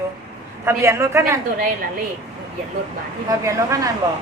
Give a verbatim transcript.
ทะเบียนรถคันนั้นตัวใดล่ะเลขทะเบียนรถบ้านที่ทะเบียนรถคันนั้นบอก